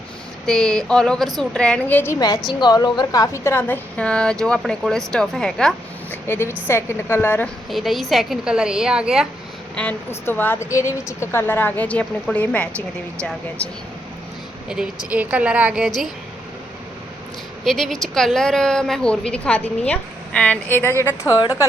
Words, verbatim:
ਤੇ all over suit ਰਹਿਣਗੇ ਜੀ ਮੈਚਿੰਗ ਆਲ ਓਵਰ ਕਾफ़ी तरह ਦਾ ਜੋ ਆਪਣੇ ਕੋਲੇ ਸਟਫ ਹੈਗਾ। ਇਹਦੇ ਵਿੱਚ ਸੈਕਿੰਡ ਕਲਰ ਇਹਦਾ ਹੀ ਸੈਕਿੰਡ ਕਲਰ ਇਹ ਆ ਗਿਆ ਐਂਡ ਉਸ ਤੋਂ ਬਾਅਦ ਇਹਦੇ ਵਿੱਚ ਇੱਕ ਕਲਰ ਆ ਗਿਆ ਜੀ ਆਪਣੇ ਕੋਲ ਇਹ ਮੈਚਿੰਗ ਦੇ ਵਿੱਚ ਆ ਗਿਆ ਜੀ। ਇਹਦੇ ਵਿੱਚ ਇਹ ਕਲਰ ਆ ਗਿਆ ਜੀ। ਇਹਦੇ ਵਿੱਚ ਕਲਰ ਮੈਂ ਹੋਰ ਵੀ ਦਿਖਾ ਦਿੰਨੀ ਆ ਐਂਡ ਇਹਦਾ ਜਿਹੜਾ ਥਰਡ